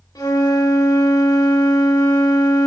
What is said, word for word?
(no speech)